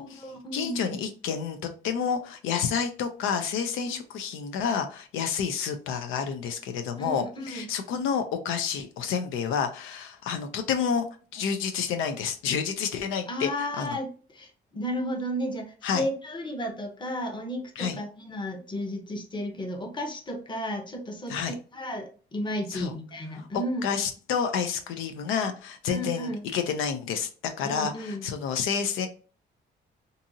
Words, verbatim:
近所に一軒とっても野菜とか生鮮食品が安いスーパーがあるんですけれどうんも、うん。そこのお菓子、おせんべいは、あの、とても充実してないんです。充実してないって、あの、ああ、なるほどね。じゃあ、青はい、果売り場とか、お肉とかはい、っていうのは充実してるけど、お菓子とか、ちょっとそっちはい。がいまいちそう。みたいな。お菓うん。子とアイスクリームが全うんうん。然いけてないんです。だかうんら、うん。その生鮮